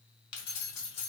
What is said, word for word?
(no speech)